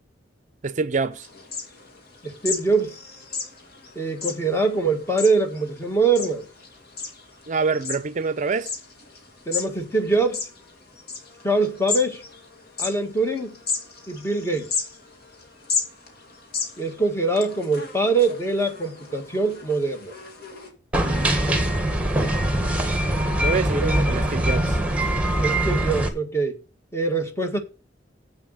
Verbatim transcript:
Steve Jobs. Steve Jobs, eh, considerado como el padre de la computación moderna. A ver, repíteme otra vez. Tenemos Steve Jobs, Charles Babbage, Alan Turing y Bill Gates. Y es considerado como el padre de la computación moderna. Voy a seguir con Steve Jobs. Steve Jobs, ok. Eh, respuesta